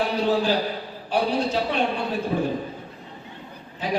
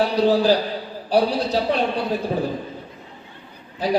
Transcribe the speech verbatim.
ಅಂದ್ರೆ ಅವ್ರ ಮುಂದೆ ಚಪ್ಪಾಳೆ ಹೊಡ್ಕೊಂಡು ನಿಂತು ಬಿಡೋದು.